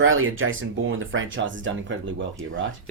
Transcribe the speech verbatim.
Australia, Jason Bourne, the franchise, has done incredibly well here, right?